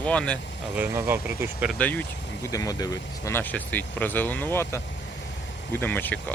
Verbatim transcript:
Вани, але на завтра теж передають, будемо дивитися. Вона ще стоїть прозеленувата, будемо чекати.